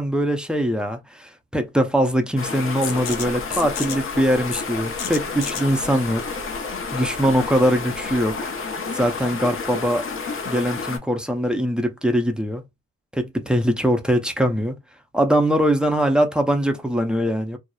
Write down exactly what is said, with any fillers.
Böyle şey ya. Pek de fazla kimsenin olmadığı böyle tatillik bir yermiş gibi. Pek güçlü insan yok. Düşman o kadar güçlü yok. Zaten Garp Baba gelen tüm korsanları indirip geri gidiyor. Pek bir tehlike ortaya çıkamıyor. Adamlar o yüzden hala tabanca kullanıyor yani.